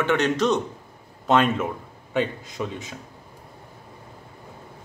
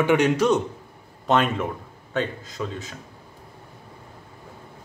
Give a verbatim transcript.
converted into point load, right? Solution.